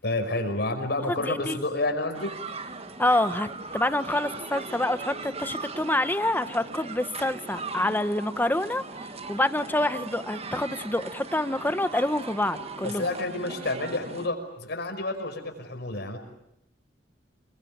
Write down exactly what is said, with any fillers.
طيب حلو، بعمل بقى خد مكرونه زيتي. بالصدق يعني قصدك؟ اه هت بعد ما تخلص الصلصه بقى وتحط طشه التومه عليها، هتحط كوب الصلصه على المكرونه. وبعد ما تشوح الصدق هتاخد الصدق تحطه على المكرونه وتقلبهم في بعض بس كلهم. الاكله دي مش تعمل لي حموضه، بس كان عندي برضه مشاكل في الحموضه يعني.